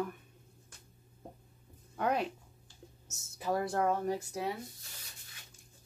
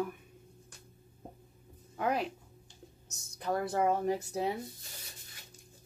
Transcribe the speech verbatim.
All right, colors are all mixed in.